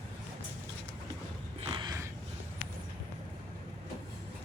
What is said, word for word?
(no speech)